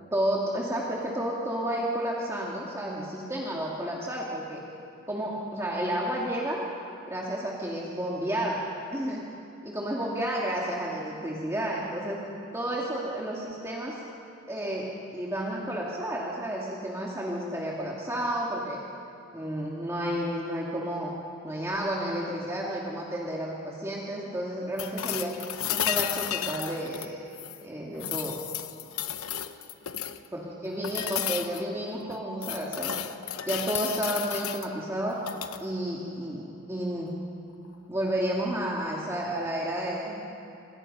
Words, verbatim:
Todo, exacto, es que todo, todo va a ir colapsando, o sea, el sistema va a colapsar porque como, o sea, el agua llega gracias a que es bombeada y como es bombeada gracias a la electricidad, entonces todo eso, los sistemas eh, y van a colapsar, o sea, el sistema de salud estaría colapsado porque mm, no hay, no hay como, no hay agua, no hay electricidad, no hay cómo atender a los pacientes, entonces realmente sería un colapso total de, eh, de todo. Porque es que vivimos, porque ya vivimos con, o sea, o sea, ya todo está muy automatizado y, y, y volveríamos a, a esa, a la era de,